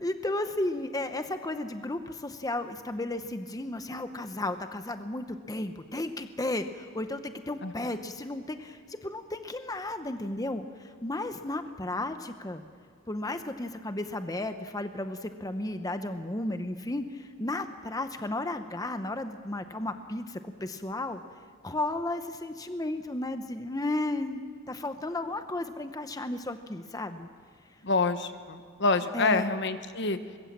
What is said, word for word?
Então, assim, é, essa coisa de grupo social estabelecidinho, assim, ah, o casal tá casado há muito tempo, tem que ter, ou então tem que ter um pet, se não tem, tipo, não tem que nada, entendeu? Mas na prática, por mais que eu tenha essa cabeça aberta e fale pra você que pra mim a idade é um número, enfim, na prática, na hora H, na hora de marcar uma pizza com o pessoal, rola esse sentimento, né, de, é, tá faltando alguma coisa pra encaixar nisso aqui, sabe? Lógico, lógico. É, É, realmente